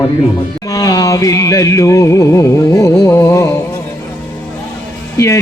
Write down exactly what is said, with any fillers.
മാവില്ലല്ലോ